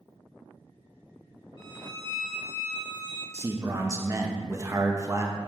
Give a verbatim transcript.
See bronze men with hard flat